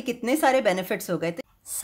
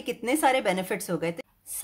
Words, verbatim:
कितने सारे बेनिफिट्स हो गए थे।